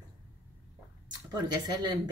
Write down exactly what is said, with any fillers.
porque ese es el